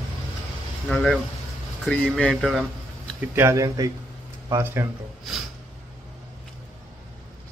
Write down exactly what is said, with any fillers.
നല്ല ക്രീമി ആയിട്ടുള്ള Italian type പാസ്റ്റയാണ് കേട്ടോ.